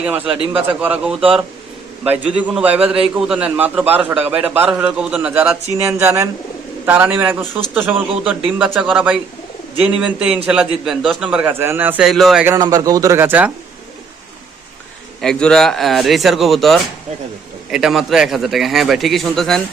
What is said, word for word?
মাশাআল্লাহ ডিম বাচ্চা করা কবুতর ভাই। যদি কোনো ভাই বাজারে এই কবুতর নেন মাত্র বারোশো টাকা ভাই। এটা বারোশো টাকার কবুতর না, যারা চিনেন জানেন তারা নেবেন। একদম সুস্থ সবল কবুতর, ডিম বাচ্চা করা ভাই। যে নিবেন তে ইনশাল্লাহ জিতবেন। দশ নম্বর কাছে আছে এলো এগারো নম্বর কবুতরের কাছে এক জোড়া রেসার কবুতর, এটা মাত্র এক হাজার টাকা। হ্যাঁ ভাই ঠিকই শুনতেছেন।